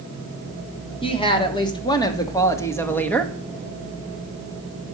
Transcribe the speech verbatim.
He had at least one of the qualities of a leader.